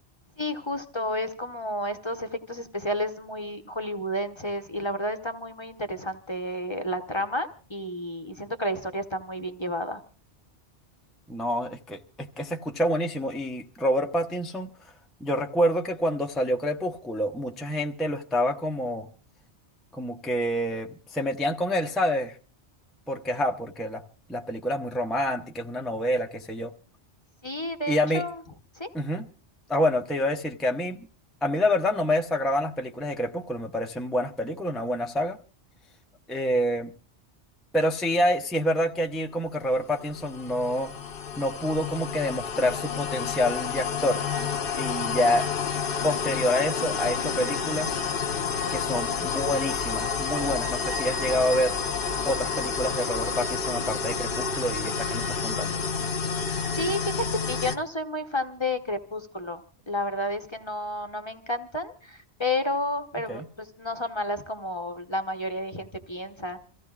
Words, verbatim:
Sí, justo, es como estos efectos especiales muy hollywoodenses y la verdad está muy muy interesante la trama y, y siento que la historia está muy bien llevada. No, es que, es que se escucha buenísimo. Y Robert Pattinson, yo recuerdo que cuando salió Crepúsculo, mucha gente lo estaba como, como que se metían con él, ¿sabes? Porque, ajá, porque la, la película es muy romántica, es una novela, qué sé yo. Sí, de Y a hecho, mí, sí. ujú. Ah, bueno, te iba a decir que a mí, a mí la verdad no me desagradan las películas de Crepúsculo, me parecen buenas películas, una buena saga. Eh, pero sí, hay, sí es verdad que allí como que Robert Pattinson no, no pudo como que demostrar su potencial de actor. Y ya posterior a eso ha hecho películas que son buenísimas, muy buenas. No sé si has llegado a ver otras películas de Robert Pattinson aparte de Crepúsculo y esta que me estás contando. Sí, fíjate que yo no soy muy fan de Crepúsculo. La verdad es que no, no me encantan, pero, pero Ok. pues no son malas como la mayoría de gente piensa.